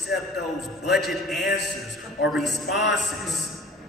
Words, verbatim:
accept those budget answers or responses